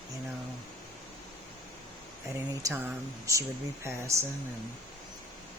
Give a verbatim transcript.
you know, at any time she would be passing, and